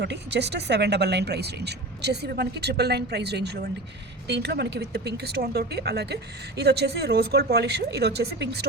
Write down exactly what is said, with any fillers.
తోటి just seven double nine price రేంజ్లో వచ్చేసి ఇవి మనకి ట్రిపుల్ నైన్ ప్రైస్ రేంజ్లో అండి. దీంట్లో మనకి విత్ పింక్ స్టోన్ తోటి, అలాగే ఇది వచ్చేసి రోజ్ గోల్డ్ పాలిష్, ఇది వచ్చేసి పింక్ స్టోన్